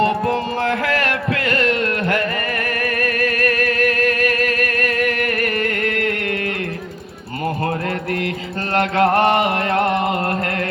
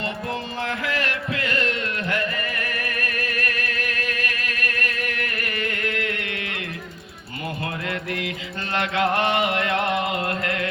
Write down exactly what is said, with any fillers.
महफिल है मोहर दी लगाया है।